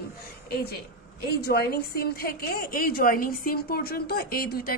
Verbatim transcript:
এই যে এই জয়েনিং সিম থেকে এই জয়েনিং সিম পর্যন্ত এই দুইটা